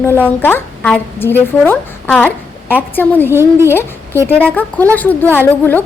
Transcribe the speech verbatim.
শুকনো লঙ্কা আর জিরে ফোড়ন আর এক চামচ হিং দিয়ে কেটে রাখা খোলা শুদ্ধ আলুগুলো